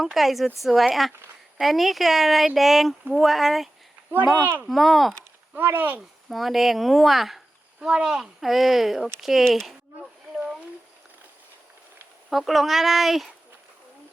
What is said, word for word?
น้องไก่สุดสวยอ่ะแต่นี่คืออะไรแดงวัวอะไรวัวแดงหม้อหม้อแดงหม้อแดงงัวงัวแดงเออโอเคหกลงหกลงอะไร